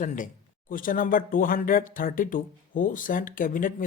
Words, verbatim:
Sunday. Question number two hundred thirty-two. Who sent cabinet